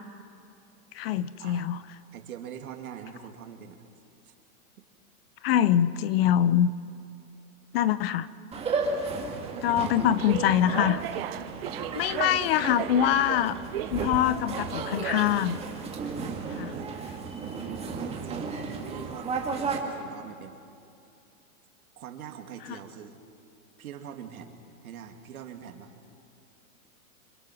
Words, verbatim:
ไข่เจียวไข่เจียวไม่ได้ทอดง่ายนะถ้าคนทอดไม่เป็นไข่เจียวนั่นแหละค่ะก็เป็นความภูมิใจนะคะไม่ไม่นะคะเพราะว่าคุณพ่อกำกับอยู่ข้างๆว่าทอดไม่เป็นความยากของไข่เจียวคือพี่ต้องทอดเป็นแผ่นให้ได้พี่ทอดเป็นแผ่นปะ